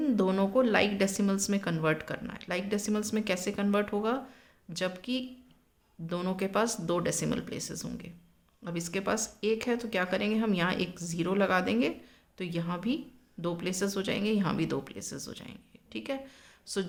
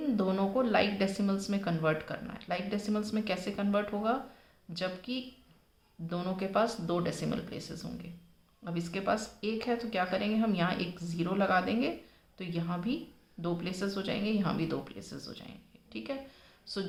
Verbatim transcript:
इन दोनों को like decimals में कन्वर्ट करना है। लाइक डेसिमल्स में कैसे कन्वर्ट होगा, जबकि दोनों के पास दो डेसिमल प्लेसेस होंगे। अब इसके पास एक है तो क्या करेंगे, हम यहाँ एक ज़ीरो लगा देंगे तो यहाँ भी दो प्लेसेस हो जाएंगे, यहाँ भी दो प्लेसेस हो जाएंगे। ठीक है, सो